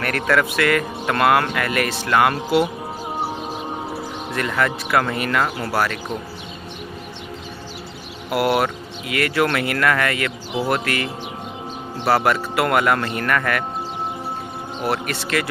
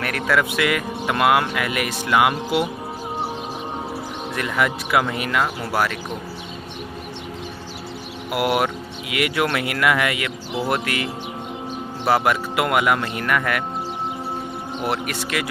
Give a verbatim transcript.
मेरी तरफ़ से तमाम अहले इस्लाम को ज़िलहज का महीना मुबारक हो। और ये जो महीना है ये बहुत ही बाबरकतों वाला महीना है और इसके